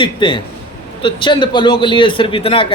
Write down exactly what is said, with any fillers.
दिखते हैं। तो चंद पलों के लिए सिर्फ इतना